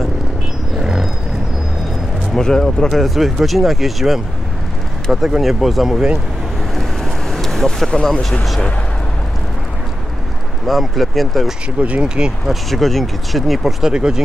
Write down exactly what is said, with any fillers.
Może o trochę złych godzinach jeździłem, dlatego nie było zamówień. No przekonamy się dzisiaj. Mam klepnięte już trzy godzinki, znaczy trzy godzinki, trzy dni po cztery godziny.